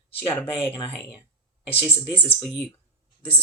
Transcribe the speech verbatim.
She got a bag in her hand. And she said, this is for you.